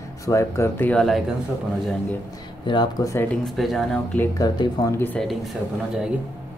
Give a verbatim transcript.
Swipe करते ही all icon से open हो जाएंगे। फिर आपको सेटिंग्स पे जाना है और क्लिक करते ही फ़ोन की सेटिंग्स से ओपन हो जाएगी।